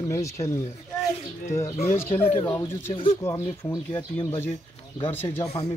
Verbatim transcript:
Match खेलनी है। तो मैच खेलने के बावजूद से उसको हमने फ़ोन किया तीन बजे घर से, जब हमें